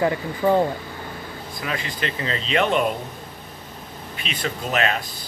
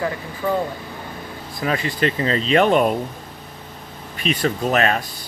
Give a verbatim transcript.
got to control it. So now she's taking a yellow piece of glass